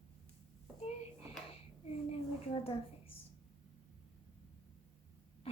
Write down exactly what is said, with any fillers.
And I will draw the face.